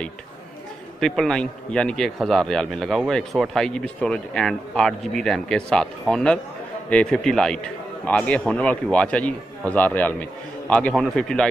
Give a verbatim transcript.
Triple nine यानी कि एक हज़ार रियाल में लगा हुआ है। एक सौ अट्ठाईस जी बी स्टोरेज एंड आठ जी बी रैम के साथ हॉनर फिफ्टी लाइट। आगे हॉनर वाला की वॉच है जी हज़ार रियाल में। आगे हॉनर फिफ्टी लाइट